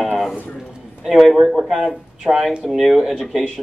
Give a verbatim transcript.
Um, anyway, we're, we're kind of trying some new education